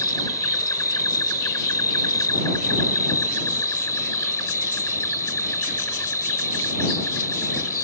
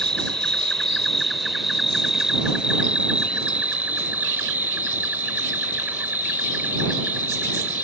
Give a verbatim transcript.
(no speech)